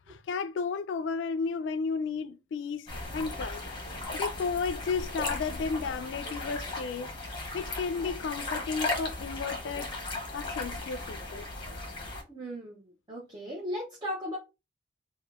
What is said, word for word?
Cat don't overwhelm you when you need peace and quiet. They coexist rather than dominate your space, which can be comforting for inverted or sensitive people. Hmm. Okay, let's talk about